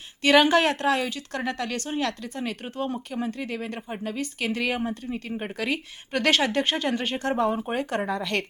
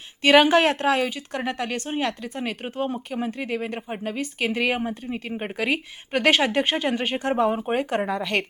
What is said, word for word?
तिरंगा यात्रा आयोजित करण्यात आली असून यात्रेचं नेतृत्व मुख्यमंत्री देवेंद्र फडणवीस, केंद्रीय मंत्री नितीन गडकरी, प्रदेश अध्यक्ष चंद्रशेखर बावनकुळे करणार आहेत।